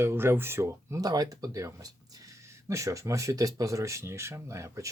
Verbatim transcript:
вже все. Ну, давайте подивимось. Ну що ж, мощуйтесь позручніше. Ну, я почав.